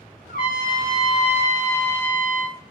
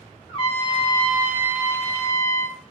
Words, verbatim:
(no speech)